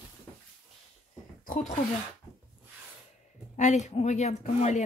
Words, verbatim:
Trop trop bien. Allez, on regarde comment elle est.